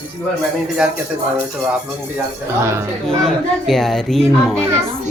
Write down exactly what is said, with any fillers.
पिछली बार मैंने इंतजार किया था, तो आप लोग इंतजार कर रहे हैं। प्यारी मौसी